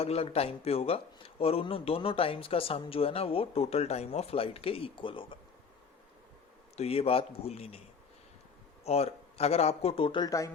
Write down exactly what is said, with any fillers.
अलग अलग टाइम पे होगा और उन दोनों टाइम्स का सम जो है ना वो टोटल टाइम ऑफ फ्लाइट के इक्वल होगा। तो ये बात भूलनी नहीं। और अगर आपको टोटल टाइम